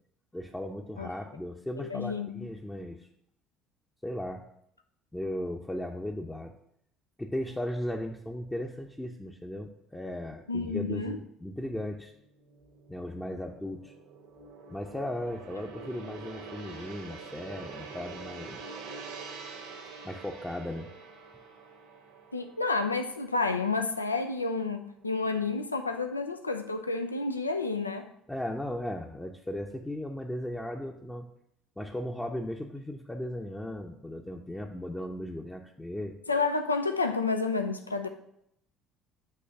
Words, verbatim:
Eles falam muito rápido. Eu sei umas Imagino. palavrinhas, mas sei lá. Eu falei, ah, vou ver dublado. Porque tem histórias dos animes que são interessantíssimas, entendeu? É, enredos in- Uhum. intrigantes, né? Os mais adultos. Mas sei lá, antes, agora eu prefiro mais um filmezinho, uma série, uma parada mais, mais focada, né? Sim. Não, mas vai, uma série e um, e um anime são quase as mesmas coisas, pelo que eu entendi aí, né? É, não, é. A diferença é que uma é desenhada e outra não. Mas como hobby mesmo, eu prefiro ficar desenhando, quando eu tenho tempo, modelando meus bonecos mesmo. Você leva quanto tempo, mais ou menos, pra, de-